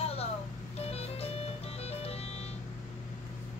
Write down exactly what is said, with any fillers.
Yellow.